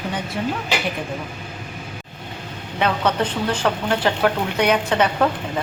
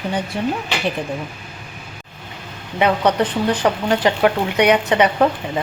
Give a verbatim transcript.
কিছুক্ষণের জন্য ঢেকে দেবো। দেখো কত সুন্দর সবগুলো চটপট উল্টে যাচ্ছে, দেখো।